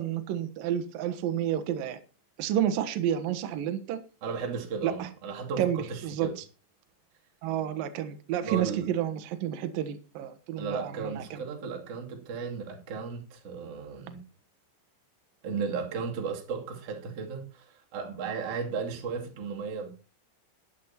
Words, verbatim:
ممكن ألف ألف ومية وكده يعني، بس ده ما انصحش بيها، انا انصح ان انت انا ما بحبش كده، لا اه انا حتى ما كمل فكرتش في كده. بالظبط. اه لا كمل، لا في ناس كتير أوي نصحتني بالحته دي فقلت لهم لا لا لا، كان انا هكمل. المشكلة في الأكونت بتاعي إن الأكونت إن الأكونت بقى ستوك في حتة كده. أبقى قاعد بقالي شوية في تمنمية